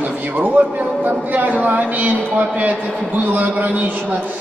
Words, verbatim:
В Европе, там, глядя на Америку, опять-таки, было ограничено.